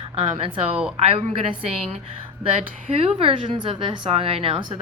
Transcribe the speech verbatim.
Um, and so I'm gonna sing the two versions of this song I know. So